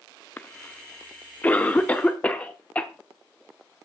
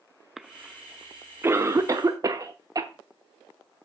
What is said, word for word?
(no speech)